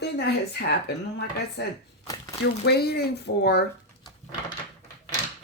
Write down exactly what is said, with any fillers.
thing that has happened. And like I said, you're waiting for